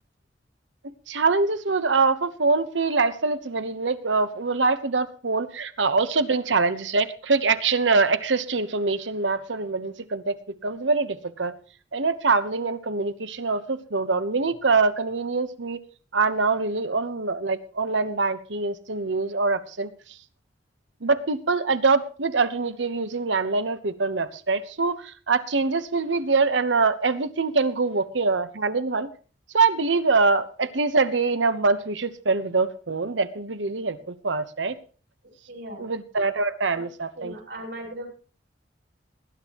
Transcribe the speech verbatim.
Challenges with uh, for phone free lifestyle, it's very like uh, life without phone uh, also bring challenges, right? Quick action, uh, access to information, maps, or emergency context becomes very difficult. You know, traveling and communication also slow down. Many uh, convenience we are now really on like online banking, instant news, or absent, but people adopt with alternative using landline or paper maps, right? So uh, changes will be there, and uh, everything can go working uh, hand in hand. So I believe uh, at least a day in a month we should spend without phone. That would be really helpful for us, right? Yeah. With that, our time is up. Thank Yeah, you. I'm agree.